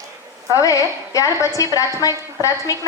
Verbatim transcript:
હવે ત્યાર પછી પ્રાથમિક પ્રાથમિક